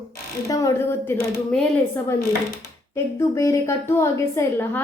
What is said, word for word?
ಎಂತ ಮಾಡೋದು ಗೊತ್ತಿಲ್ಲ, ಅದು ಮೇಲೆ ಸಹ ಬಂದಿದೆ, ತೆಗೆದು ಬೇರೆ ಕಟ್ಟುವ ಹಾಗೆ ಸಹ ಇಲ್ಲ.